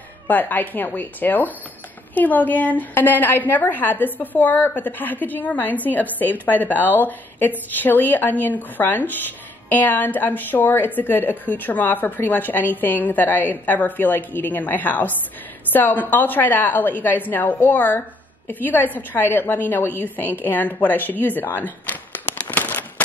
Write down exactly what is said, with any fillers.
but I can't wait to. Hey, Logan. And then I've never had this before, but the packaging reminds me of Saved by the Bell. It's chili onion crunch, and I'm sure it's a good accoutrement for pretty much anything that I ever feel like eating in my house. So I'll try that. I'll let you guys know. Or if you guys have tried it, let me know what you think and what I should use it on.